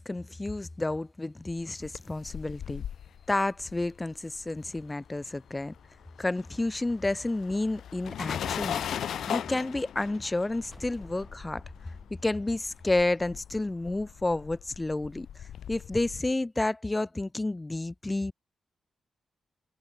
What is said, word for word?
confused doubt with these responsibility. That's where consistency matters again. Confusion doesn't mean inaction. You can be unsure and still work hard. You can be scared and still move forward slowly. If they say that you're thinking deeply,